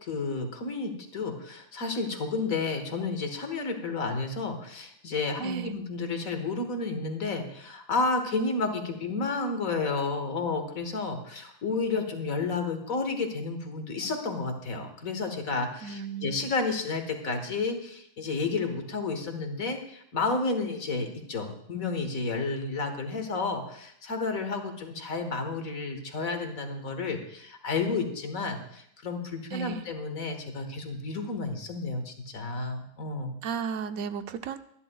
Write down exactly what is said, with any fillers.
그 커뮤니티도 사실 적은데 저는 이제 참여를 별로 안 해서 이제 네. 한국인 분들을 잘 모르고는 있는데 아 괜히 막 이렇게 민망한 거예요. 어 그래서 오히려 좀 연락을 꺼리게 되는 부분도 있었던 것 같아요. 그래서 제가 이제 음. 시간이 지날 때까지 이제 얘기를 못 하고 있었는데 마음에는 이제 있죠. 분명히 이제 연락을 해서 사과를 하고 좀 잘 마무리를 져야 된다는 거를 알고 있지만 그런 불편함 네. 때문에 제가 계속 미루고만 있었네요 진짜. 어. 아 네. 뭐 불편하실